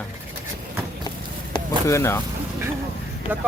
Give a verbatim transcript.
เมื่อคืนเหรอแล้วก็